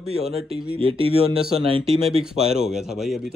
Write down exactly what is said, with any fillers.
भी honour TV, ये TV उन्नीस सौ नब्बे में भी एक्सपायर हो गया था भाई, अभी